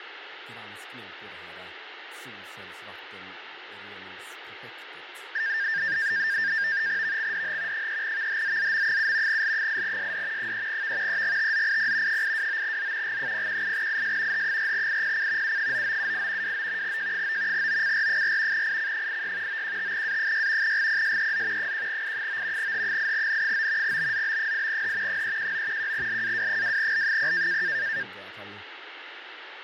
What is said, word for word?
granskning på det här solcellsvattenreningsprojektet eh, som, som så här kommer att bara alltså, det är bara det är bara vinst bara vinst ingen annan som får det här skit. Nej, alla arbetare liksom i kommunen har liksom både, både liksom fotboja och halsboja och så bara sitter de och koloniala sig. Ja, men det är det jag tänker att han